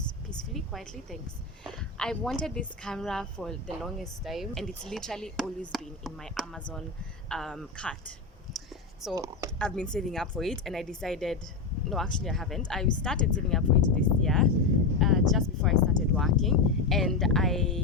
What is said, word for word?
peacefully, quietly. Thanks. I've wanted this camera for the longest time, and it's literally always been in my Amazon um, cart. So I've been saving up for it, and I decided, no, actually I haven't. I started saving up for it this year, uh, just before I started working, and I